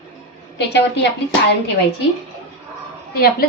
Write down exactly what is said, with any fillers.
त्याच्यावरती आपली चाळण ठेवायची. ते आपलं